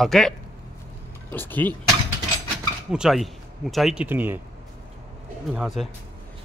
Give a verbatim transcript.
आगे इसकी ऊंचाई ऊंचाई कितनी है यहाँ से